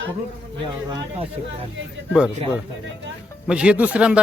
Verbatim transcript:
बरं बरं म्हणजे हे दुसऱ्यांदा